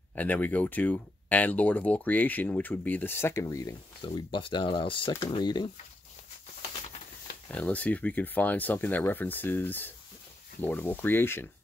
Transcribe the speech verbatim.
And then we go to and Lord of all creation, which would be the second reading. So we bust out our second reading. And let's see if we can find something that references Lord of all creation.